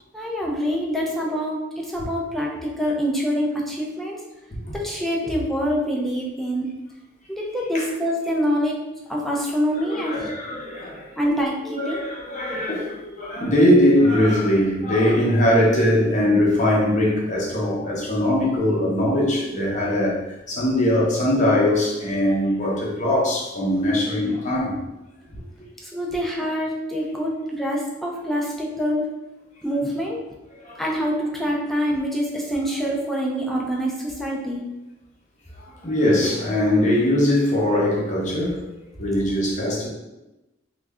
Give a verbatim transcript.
I agree that's about it's about practical enduring achievements that shape the world we live in. Did they discuss the knowledge of astronomy and, and timekeeping? They did briefly. They inherited and refined Greek astro- astronomical uh, knowledge. They had uh, sundial, sundials and water clocks for measuring time. So they had a good grasp of classical movement and how to track time, which is essential for any organized society. Yes, and they use it for agriculture, religious festivals